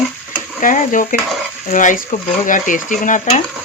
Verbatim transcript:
का है जो कि राइस को बहुत ज़्यादा टेस्टी बनाता है।